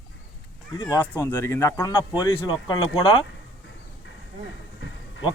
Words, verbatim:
ఇది వాస్తవం జరిగింది. అక్కడున్న పోలీసులు ఒక్కళ్ళు కూడా